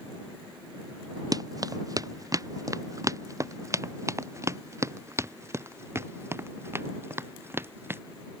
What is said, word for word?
(no speech)